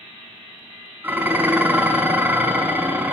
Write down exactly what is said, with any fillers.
(no speech)